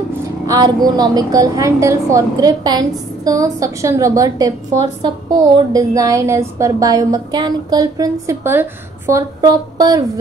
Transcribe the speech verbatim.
Ergonomical handle for grip and suction rubber tip for support. Design as per biomechanical principle for proper